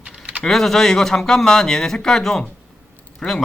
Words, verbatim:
그래서 저희 이거 잠깐만 얘네 색깔 좀